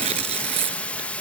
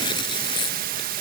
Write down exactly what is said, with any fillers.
(no speech)